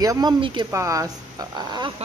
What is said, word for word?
या मम्मी के पास।